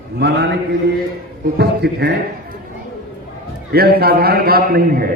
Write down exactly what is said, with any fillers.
मनाने के लिए उपस्थित हैं, यह साधारण बात नहीं है।